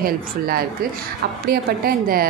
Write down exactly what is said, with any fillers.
ஹெல்ப்ஃபுல்லாக இருக்குது. அப்படியாப்பட்ட இந்த